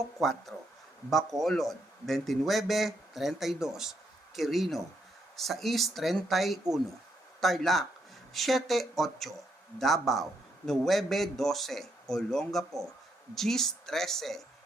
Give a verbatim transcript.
four. Bacolod, twenty-nine thirty-two. Quirino, six thirty-one. Tarlac, seven eight. Davao, nine twelve. Olongapo, ten thirteen.